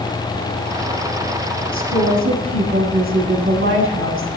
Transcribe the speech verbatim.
Scores of people visited the White House